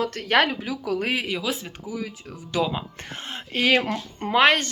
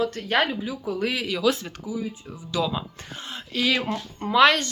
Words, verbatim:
От я люблю, коли його святкують вдома. І майже